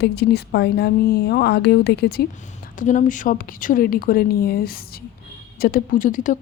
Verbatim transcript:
প্রত্যেক জিনিস পাই না, আমি আগেও দেখেছি। তার জন্য আমি সব কিছু রেডি করে নিয়ে এসেছি যাতে পুজো দিতে